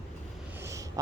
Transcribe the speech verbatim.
(no speech)